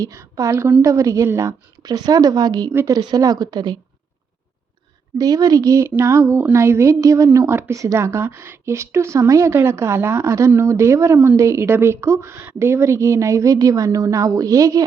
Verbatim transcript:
ಪಾಲ್ಗೊಂಡವರಿಗೆಲ್ಲ ಪ್ರಸಾದವಾಗಿ ವಿತರಿಸಲಾಗುತ್ತದೆ. ದೇವರಿಗೆ ನಾವು ನೈವೇದ್ಯವನ್ನು ಅರ್ಪಿಸಿದಾಗ ಎಷ್ಟು ಸಮಯಗಳ ಕಾಲ ಅದನ್ನು ದೇವರ ಮುಂದೆ ಇಡಬೇಕು, ದೇವರಿಗೆ ನೈವೇದ್ಯವನ್ನು ನಾವು ಹೇಗೆ